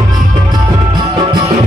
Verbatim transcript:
(no speech)